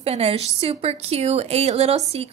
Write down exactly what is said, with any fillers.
finished. Super cute. Eight little sequins.